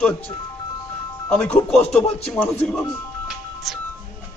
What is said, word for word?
হচ্ছে, আমি খুব কষ্ট পাচ্ছি মানসিকভাবে।